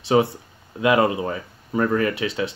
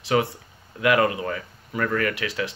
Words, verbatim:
So with that out of the way, I'm right over here at taste test.